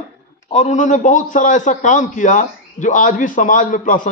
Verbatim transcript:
और उन्होंने बहुत सारा ऐसा काम किया जो आज भी समाज में प्रासंगिक